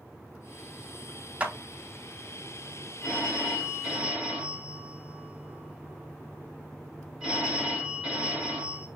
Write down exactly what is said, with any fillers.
(no speech)